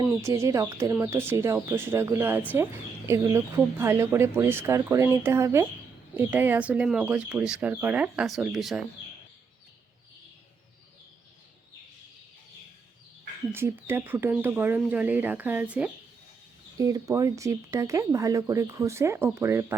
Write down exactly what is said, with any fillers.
নিচে যে রক্তের মতো শিরা উপশিরাগুলো আছে এগুলো খুব ভালো করে পরিষ্কার করে নিতে হবে। এটাই আসলে মগজ পরিষ্কার করার আসল বিষয়। জিভটা ফুটন্ত গরম জলেই রাখা আছে। এরপর জিভটাকে ভালো করে ঘষে ওপরের